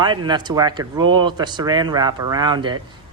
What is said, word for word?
wide enough to where I could roll the saran wrap around it